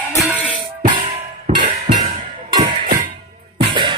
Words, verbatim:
(no speech)